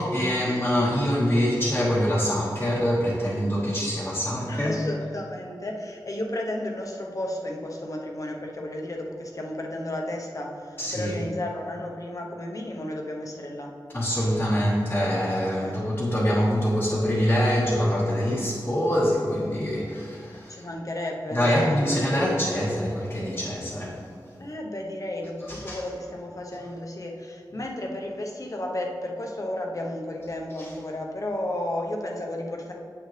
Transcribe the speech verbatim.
Ehm, io invece voglio la Sacher, pretendo che ci sia la Sacher. Assolutamente. E io pretendo il nostro posto in questo matrimonio, perché voglio dire, dopo che stiamo perdendo la testa per Sì. organizzarlo un anno prima, come minimo noi dobbiamo essere là. Assolutamente, dopotutto abbiamo avuto questo privilegio da parte degli sposi, quindi Ci mancherebbe. dai, bisogna dare a Cesare quel che è di Cesare. Eh beh, direi, dopo tutto quello che stiamo facendo, sì. Mentre per il vestito, vabbè, per questo ora abbiamo un po' di tempo ancora, però io pensavo di portare